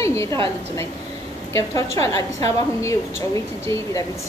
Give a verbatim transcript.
እኔ ዳልጅ ነኝ ገብታችኋል አዲስ አበባ ሆኜ ውጭ ቤት እጄ ለቤት